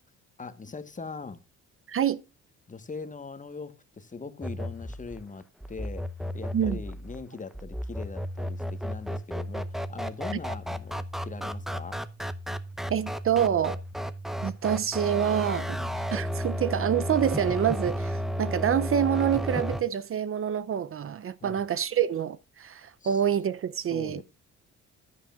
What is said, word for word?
あ、美咲さん、はい。女性のあのお洋服ってすごくいろんな種類もあって、やっぱうん。り元気だったり綺麗だったり素敵なんですけども、あのどんなものを着られますか？えっと、私は、あ、そう、っていうか、あの、そうですよね。まず、なんか男性ものに比べて女性ものの方が、やっぱなんうん、か種類も多いですそうでし、